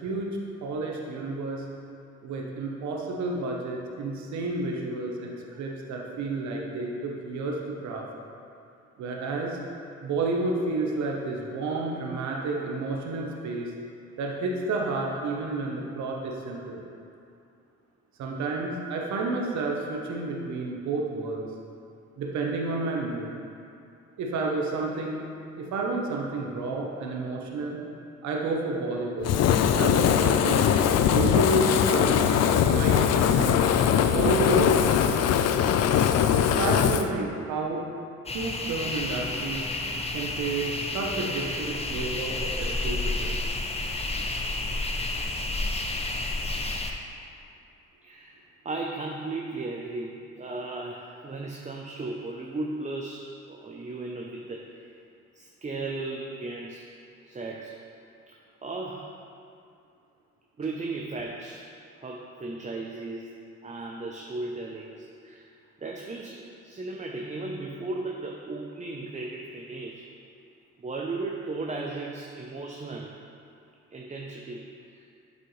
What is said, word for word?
huge, polished universe with impossible budgets, insane visuals, and scripts that feel like they took years to craft. Whereas Bollywood feels like this warm, dramatic, emotional space that hits the heart even when the plot is simple. Sometimes I find myself switching between both worlds, depending on my mood. If I was something if I want something raw and emotional, I go for Bollywood. If I want something visually stunning and quick, I go for Hollywood. It's hard to think how two film industries can create such a different flavor of escapism. I completely agree. Uh, when it comes to Hollywood plus, uh, you know, with the scale and sets, uh, breathing effects, hug franchises, and the storytellings that feels cinematic even before the, the opening credit finish. Bollywood thought as its emotional intensity